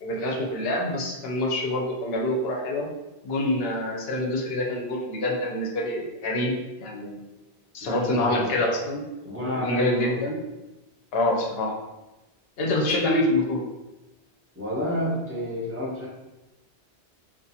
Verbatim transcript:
بيتغازلوا في اللعب، بس كان ماتش برضه كانوا بيعملوا كوره حلوه. جون آه، سالم الدوسري ده كان جون بجد، أنا بالنسبه لي غريب يعني، لا، استغربت انه عمل جون كده اصلا. جون جون جامد عالمي. جدا. اه بصراحه. انت كنت بتشجع مين في البطوله؟ والله انا كنت فرنسا.